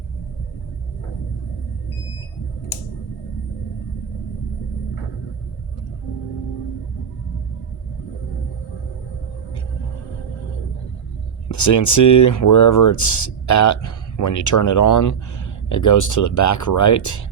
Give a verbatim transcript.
The C N C, wherever it's at when you turn it on, it goes to the back right.